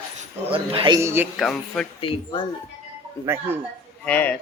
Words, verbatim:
और भाई ये कंफर्टेबल नहीं है।